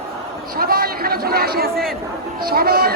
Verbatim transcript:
সবাই এখানে চলে আসুন, সবাই